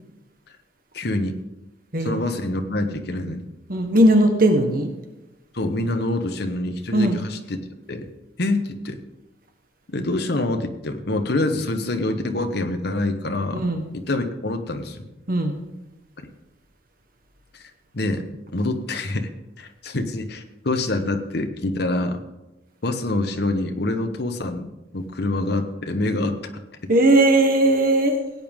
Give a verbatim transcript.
急に。そのバスに乗らないといけないのに。うん、みんな乗ってんのに。そう、みんな乗ろうとしてるのに、一人だけ走ってっちゃって、えって言って、え、どうしたのって言って、もうとりあえずそいつだけ置いていくわけにもいかないから、うん、一旦戻ったんですよ。うん、で、戻ってそいつにどうしたんだって聞いたら、バスの後ろに俺の父さんの車があって、目があったって。えー